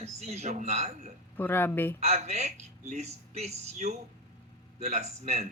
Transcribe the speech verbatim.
C Journal. Grabe. Avec les spéciaux de la semaine.